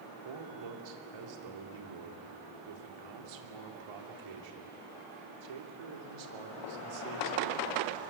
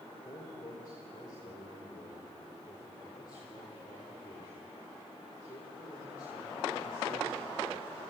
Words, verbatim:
All words as the living word, with God's form provocation. So that's why